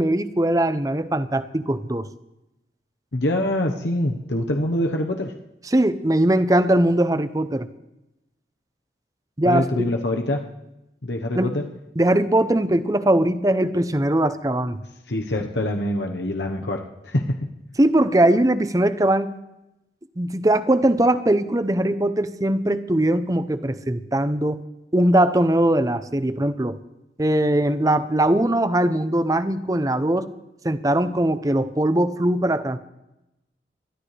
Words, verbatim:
que vi fue la Animales Fantásticos dos. Ya, sí, ¿te gusta el mundo de Harry Potter? Sí, me- a mí me encanta el mundo de Harry Potter. ¿Cuál Ya, es tu película favorita de Harry de, Potter? de Harry Potter, mi película favorita es El prisionero de Azkaban. Sí, cierto, la mejor, y la mejor. Sí, porque ahí en El prisionero de Azkaban, si te das cuenta, en todas las películas de Harry Potter siempre estuvieron como que presentando un dato nuevo de la serie. Por ejemplo, eh, en la, la uno, ajá, el mundo mágico, en la dos sentaron como que los polvos flu para, tra-